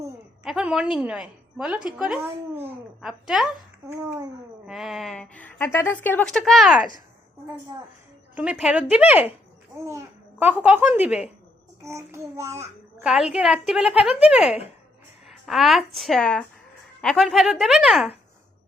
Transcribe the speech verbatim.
এখন মর্নিং নয়, বলো ঠিক করে। আফটার, হ্যাঁ। আর দাদা স্কেল বক্সটা কার? তুমি ফেরত দিবে? কখন কখন দিবে? কালকে রাত্রিবেলা ফেরত দিবে? আচ্ছা, এখন ফেরত দেবে না?